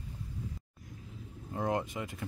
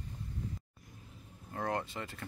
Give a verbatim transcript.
Alright, so to